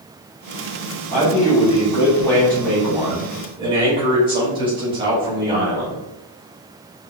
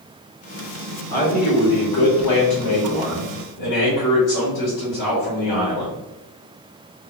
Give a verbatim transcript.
I think it would be a good plan to make one and anchor it some distance out from the island.